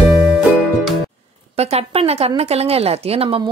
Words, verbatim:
இப்போ கட் பண்ண கருணக்கிழங்கு எல்லாத்தையும் நம்ம